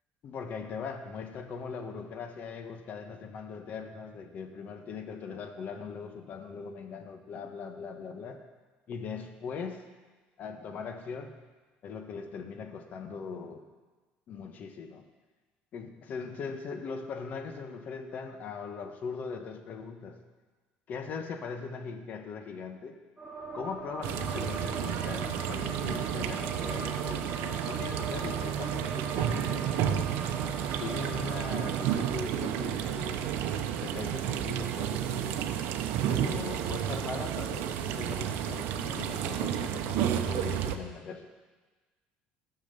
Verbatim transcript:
Porque ahí te va, muestra cómo la burocracia, egos, cadenas de mando eternas, de que primero tiene que autorizar fulano, luego sultano, luego mengano, bla, bla, bla, bla, bla, y después a tomar acción es lo que les termina costando muchísimo. Eh, se- se- se- los personajes se enfrentan a lo absurdo de tres preguntas. ¿Qué hacer si aparece una gi- criatura gigante? ¿Cómo pruebas que no se va a comunicar? ¿Qué usarías tus poderes? ¿Cómo podrías utilizar magias? Y es una serie de setenta minutos de Fuerza Armada para que disfrutes la película. Todo puede ir sin defenderse.